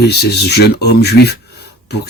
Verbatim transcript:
et ces jeunes hommes juifs pour